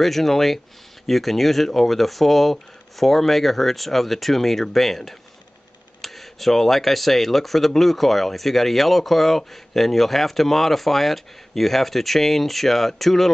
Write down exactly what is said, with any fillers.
originally, you can use it over the full four megahertz of the two meter band. So like I say, look for the blue coil. If you got a yellow coil, then you'll have to modify it. You have to change uh, two little